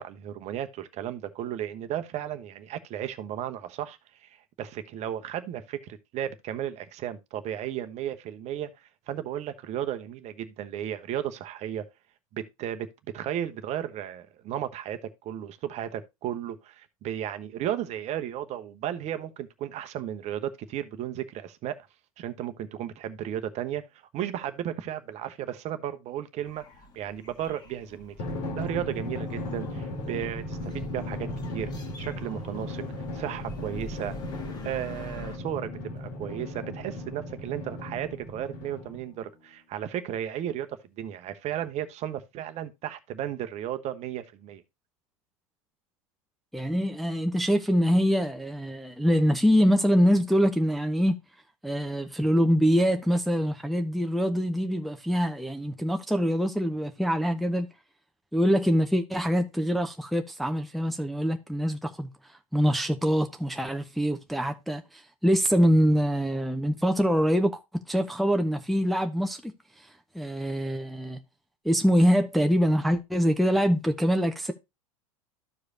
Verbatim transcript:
على الهرمونات والكلام ده كله، لأن ده فعلًا يعني أكل عيشهم بمعنى أصح. بس ك لو خدنا فكرة لعبة كمال الأجسام طبيعيًا مية في المية، فأنا باقول لك رياضة جميلة جدًا، اللي هي رياضة صحية بت بت بتخيّل بتغيّر آه، نمط حياتك كله، أسلوب حياتك كله. ب يعني رياضة زي أي رياضة، وبل هي ممكن تكون أحسن من رياضات كتير بدون ذكر أسماء، عشان أنت ممكن تكون بتحب رياضة تانية، ومش باحببك فيها بالعافية، بس أنا بر باقول كلمة يعني بابرّأ بيها ذمتي. لأ، رياضة جميلة جدًا، بتستفيد بيها في حاجات كتير، شكل متناسق، صحة كويسة، آآ صورك بتبقى كويسة، بتحس نَفْسك اللي أنت حياتك اتغيّرت مية وتمانين درجة. على فكرة هي أي رياضة في الدنيا ع فعلًا هي تصنَّف فعلًا تحت بند الرياضة مية في المية. يعني آآ أنت شايف إن هي آآ لإن في مثلًا ناس بتقول لك إن يعني إيه، آآ في الأولمبيات مثلًا والحاجات دي، الرياضة دي بيبقى فيها يعني يمكن أكتر الرياضات اللي بيبقى فيها عليها جدل، يقول لك إن في حاجات غير أخلاقية بتتعمل فيها، مثلًا يقول لك الناس بتاخد منشطات ومش عارف إيه وبتاع. حتى لسه من آه، من فترة قريبة ك كنت شايف خبر إن في لاعب مصري آآ اسمه إيهاب تقريبًا أو حاجة زي كده، لاعب كمال أجسام